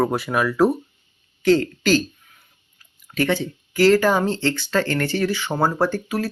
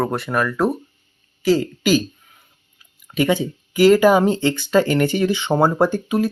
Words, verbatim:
Proportional to কে টি। ঠিক আছে, কেটা আমি এক্সটা এনেছি যদি সমানুপাতিক তুলি